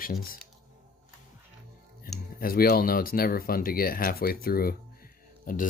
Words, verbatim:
instructions. And as we all know, it's never fun to get halfway through a design